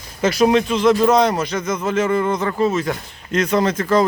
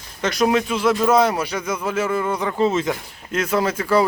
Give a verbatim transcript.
Так що ми цю забираємо, зараз я з Валерою розраховуюся. І саме цікаве,